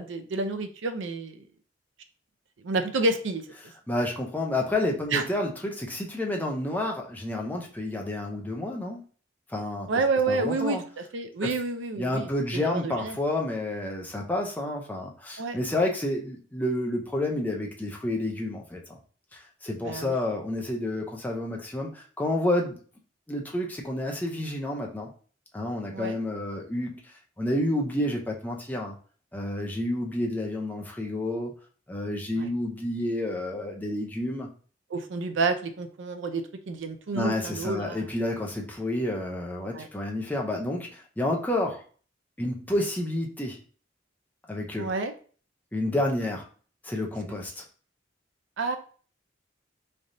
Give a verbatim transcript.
De de la nourriture, mais ch on a plutôt gaspillé cette fois-ci. Bah, je comprends, mais après les pommes de terre, le truc, c'est que si tu les mets dans le noir, généralement, tu peux y garder un ou deux mois, non? Enfin, ça Ouais, ouais, ça passe ouais, oui, oui, longtemps, tout à fait. hein. Oui, oui, oui, Il y oui, a un oui, peu de oui, germe bien. parfois, mais ça passe, hein, enfin. Mais Ouais. c'est vrai que c'est le le problème, il est avec les fruits et légumes, en fait, hein. C'est pour Bah, oui. ça, on essaye de conserver au maximum. Quand on voit le truc, c'est qu'on est assez vigilant maintenant, hein. On a quand Ouais. même, heu, eu on a eu oublié, je vais pas te mentir, hein, heu, j'ai eu oublié de la viande dans le frigo, heu, j'ai eu Ouais. oublié, heu, des légumes. Au fond du bac, les concombres, des trucs qui deviennent tout mous, Ouais, plein c'est d'eau, ça et là. puis là, quand c'est pourri, heu, ouais, tu Ouais. peux rien y faire. Bah, donc il y a encore une possibilité avec eux, Ouais. une dernière, c'est le C'est compost. Ah!